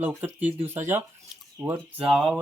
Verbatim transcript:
लवकर तीस दिवसाच्या वर जावा